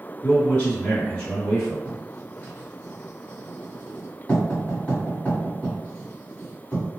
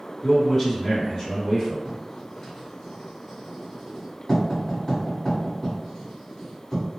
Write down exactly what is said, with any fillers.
the old witch's mare has run away from her.